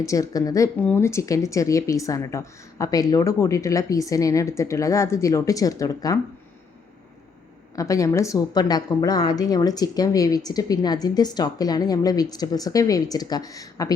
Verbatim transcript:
ചേർക്കുന്നത് മൂന്ന് ചിക്കൻ്റെ ചെറിയ പീസാണ് കേട്ടോ. അപ്പോൾ എല്ലോട് കൂടിയിട്ടുള്ള പീസ് തന്നെയാണ് എടുത്തിട്ടുള്ളത്. അത് ഇതിലോട്ട് ചേർത്ത് കൊടുക്കാം. അപ്പോൾ നമ്മൾ സൂപ്പ് ഉണ്ടാക്കുമ്പോൾ ആദ്യം നമ്മൾ ചിക്കൻ വേവിച്ചിട്ട് പിന്നെ അതിൻ്റെ സ്റ്റോക്കിലാണ് നമ്മൾ വെജിറ്റബിൾസൊക്കെ വേവിച്ചെടുക്കുക. അപ്പോൾ